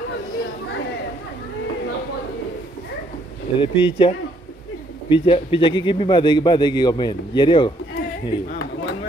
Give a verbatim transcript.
Ile picha picha picha kiki mi madhe madhe ki komen. Yerio.